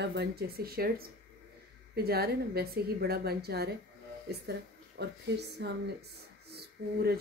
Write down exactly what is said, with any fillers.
bunch ऐसे shirts पे जा रहे हैं ना, वैसे ही बड़ा बंच आ रहा है इस तरह, और फिर सामने पूरे